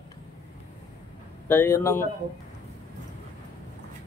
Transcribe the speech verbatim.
Kaya yan ang